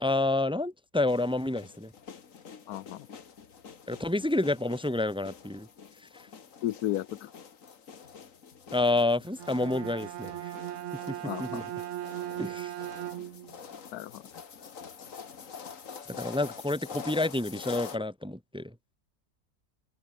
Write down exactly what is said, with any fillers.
ああ、ラン自体は俺あんま見ないですね。あは。なんか飛びすぎるとやっぱ面白くないのかなっていう。薄いやつか。ああ、フースターも文句ないですね。なるほど。だからなんかこれってコピーライティングで一緒なのかなと思って。